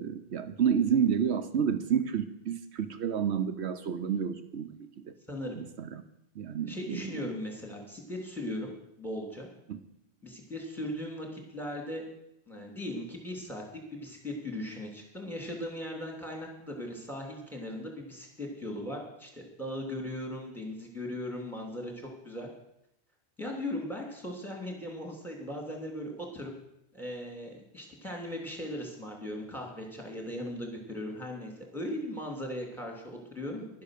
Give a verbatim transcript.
ya buna izin veriyor aslında da bizim kült, biz kültürel anlamda biraz zorlanıyoruz bununla ilgili. Sanırım. Instagram. Yani şey düşünüyorum mesela, bisiklet sürüyorum bolca. Hı. Bisiklet sürdüğüm vakitlerde yani diyelim ki bir saatlik bir bisiklet yürüyüşüne çıktım. Yaşadığım yerden kaynaklı da böyle sahil kenarında bir bisiklet yolu var. İşte dağı görüyorum, denizi görüyorum, manzara çok güzel. Ya diyorum belki sosyal medyam olsaydı bazen de böyle oturup Ee, işte kendime bir şeyler ısmarlıyorum, kahve, çay ya da yanımda götürüyorum her neyse. Öyle bir manzaraya karşı oturuyorum.